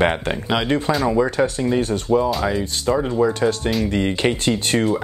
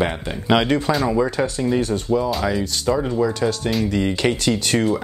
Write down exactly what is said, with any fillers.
bad thing. Now I do plan on wear testing these as well. I started wear testing the K T two